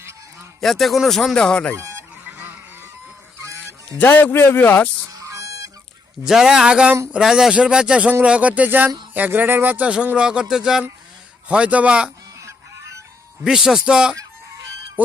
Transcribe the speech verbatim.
এতে কোনো সন্দেহ নাই। যাই হোক প্রিয় ভিউয়ার্স, যারা আগাম রাজহাঁসের বাচ্চা সংগ্রহ করতে চান, এক গ্রেডের বাচ্চা সংগ্রহ করতে চান, হয়তোবা বিশ্বস্ত